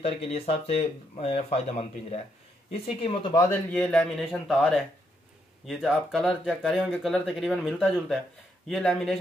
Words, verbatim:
तर के लिए सबसे फ़ायदेमंद पिंजरा है। इसी की मुतबादिल ये लैमिनेशन तार है, ये जो आप कलर चेक करे होंगे कलर तकरीबन मिलता जुलता है। ये लैमिनेशन